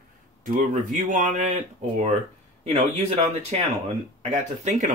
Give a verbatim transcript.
do a review on it, or, you know, use it on the channel. And I got to thinking